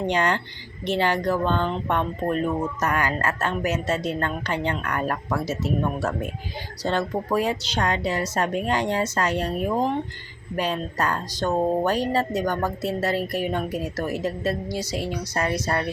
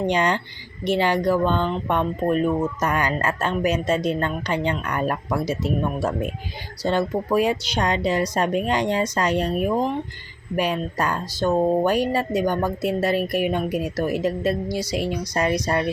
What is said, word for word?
niya ginagawang pampulutan at ang benta din ng kanyang alak pagdating ng gabi. So nagpupuyat siya dahil sabi nga niya sayang yung benta. So why not, 'di ba? Magtinda rin kayo ng ganito. Idagdag niyo sa inyong sari-sari